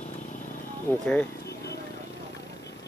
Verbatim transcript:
Okay.